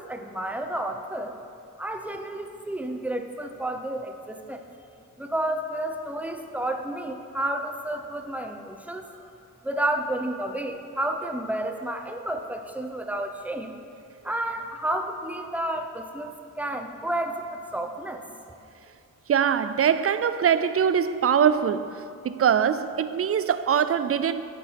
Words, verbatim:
admire the author, I genuinely feel grateful for their existence because their stories taught me how to sit with my emotions without running away, how to embrace my imperfections without shame, and how to believe that business can coexist with softness. Yeah, that kind of gratitude is powerful because it means the author didn't